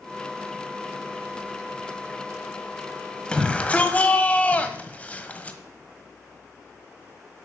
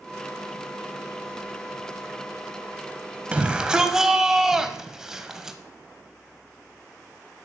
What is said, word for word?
Come on!